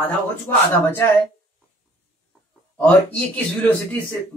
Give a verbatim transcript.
आधा हो चुका, आधा बचा है। और ये किस वेलोसिटी से